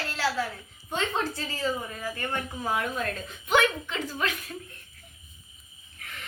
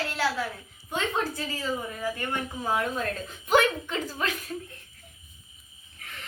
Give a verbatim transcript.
അതാണ് പോയി പഠിച്ചെടി എന്ന് പറയുന്നത്. അതേ എനിക്ക് മാളും പറയണ്ട് പോയി ബുക്ക് എടുത്ത് പഠിച്ചു.